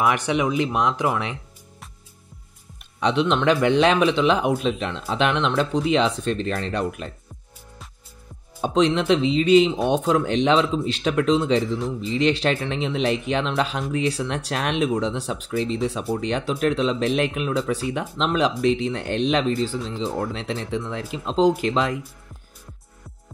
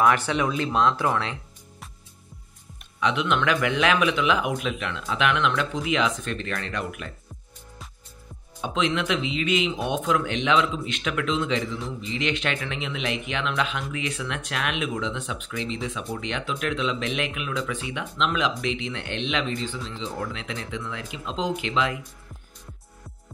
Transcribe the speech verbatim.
Parcel ഉള്ളി മാത്രമാണേ. അതും നമ്മുടെ വെള്ളയമ്പലത്തുള്ള ഔട്ട്ലെറ്റാണ്. അതാണ് നമ്മുടെ പുതിയ ആസിഫെ ബിരിയാണിയുടെ ഔട്ട്ലെറ്റ്. അപ്പോൾ ഇന്നത്തെ വീഡിയോയും ഓഫറും എല്ലാവർക്കും ഇഷ്ടപ്പെട്ടു എന്ന് കരുതുന്നു. വീഡിയോ ഇഷ്ടമായിട്ടുണ്ടെങ്കിൽ ഒന്ന് ലൈക്ക് ചെയ്യുക. നമ്മുടെ ഹംഗ്രി ഗെയ്സ് എന്ന ചാനൽ കൂടെ ഒന്ന് സബ്സ്ക്രൈബ് ചെയ്ത് സപ്പോർട്ട് ചെയ്യുക. തൊട്ടടുത്തുള്ള ബെല്ലൈക്കണിലൂടെ പ്രസ് ചെയ്താൽ നമ്മൾ അപ്ഡേറ്റ് ചെയ്യുന്ന എല്ലാ വീഡിയോസും നിങ്ങൾക്ക് ഉടനെ തന്നെ എത്തുന്നതായിരിക്കും. അപ്പോൾ ഓക്കെ, ബൈ.